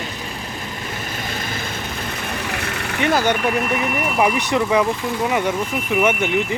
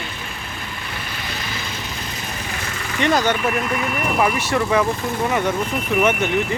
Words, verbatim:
तीन हजार पर्यंत गेली. बावीसशे रुपयापासून दोन हजार पासून सुरुवात झाली होती.